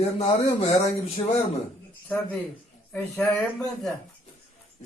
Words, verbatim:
Yerini arıyor mu? Herhangi bir şey var mı? Tabii. Eşya yapmadı da.